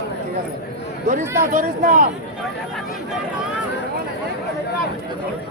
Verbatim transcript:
ধরিস না ধরিস না